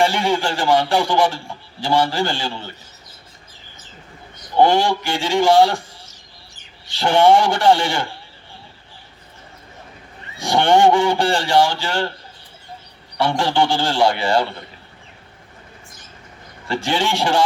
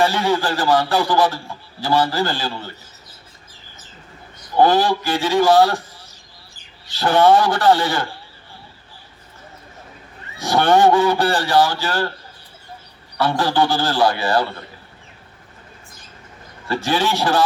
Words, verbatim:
ਦੇ ਤੱਕ ਜ਼ਮਾਨਤ, ਉਸ ਤੋਂ ਬਾਅਦ ਜ਼ਮਾਨਤ ਨਹੀਂ ਮਿਲਣੀ ਉਹਨੂੰ। ਉਹ ਕੇਜਰੀਵਾਲ ਸ਼ਰਾਬ ਘੁਟਾਲੇ 'ਚ सौ करोड़ के इल्जाम च अंदर दो दिन में ला के आया उन्होंने करके। जी शराब